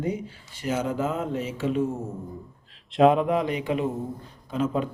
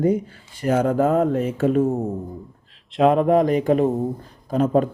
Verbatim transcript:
శారదా లేఖలు శారదా లేఖలు కనపడుతు